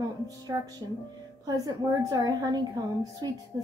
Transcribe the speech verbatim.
instruction. Pleasant words are a honeycomb, sweet to the